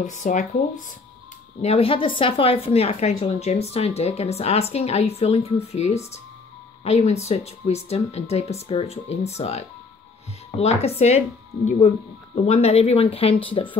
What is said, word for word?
of cycles. Now we have the sapphire from the Archangel and Gemstone deck, and it's asking, are you feeling confused? Are you in search of wisdom and deeper spiritual insight? Like I said, you were the one that everyone came to that